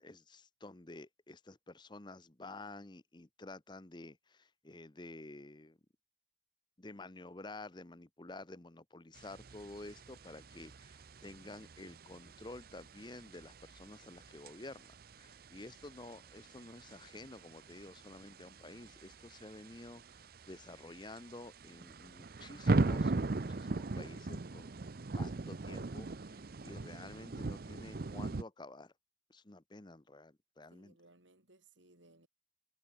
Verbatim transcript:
es donde estas personas van y, y tratan de, eh, de, de maniobrar, de manipular, de monopolizar todo esto para que tengan el control también de las personas a las que gobiernan. Y esto no, esto no es ajeno, como te digo, solamente a un país. Esto se ha venido desarrollando en muchísimos, muchísimos países por tanto tiempo que realmente no tiene cuándo acabar. Es una pena, real, Sí, realmente. realmente sí, Denis.